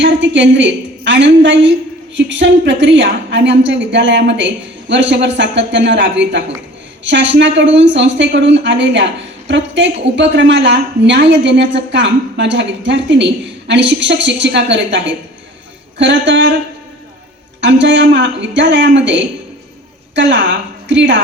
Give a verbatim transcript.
विद्यार्थी केंद्रित आनंददायी शिक्षण प्रक्रिया आम्ही आमच्या विद्यालयामध्ये वर्षभर सातत्यानं राबवित आहोत. शासनाकडून संस्थेकडून आलेल्या प्रत्येक उपक्रमाला न्याय देण्याचं काम माझ्या विद्यार्थिनी आणि शिक्षक शिक्षिका करीत आहेत. खरं तर आमच्या या विद्यालयामध्ये कला, क्रीडा